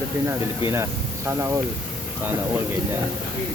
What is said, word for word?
Pilipinas. Pilipinas. Sana all. Sana all, ganyan.